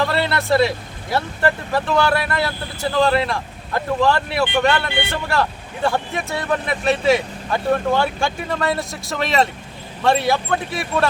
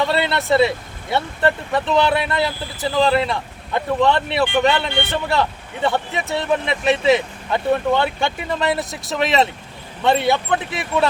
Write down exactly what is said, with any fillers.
ఎవరైనా సరే ఎంతటి పెద్దవారైనా ఎంతటి చిన్నవారైనా అటు వారిని ఒకవేళ నిజముగా ఇది హత్య చేయబడినట్లయితే అటువంటి వారికి కఠినమైన శిక్ష వేయాలి. మరి ఎప్పటికీ కూడా